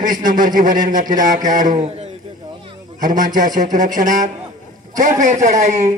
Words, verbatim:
वीस नंबरची बनेन घातलेला खेळाडू हनुमानच्या क्षेत्ररक्षणात चौफेर चढाई